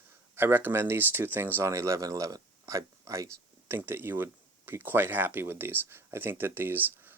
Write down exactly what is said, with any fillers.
I recommend these two things on eleven eleven. I, I think that you would be quite happy with these. I think that these